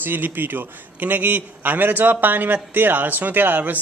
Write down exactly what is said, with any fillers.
लिपिट हो किनकि हामीहरु जब पानीमा तेल हाल्छौं तेल हालेपछि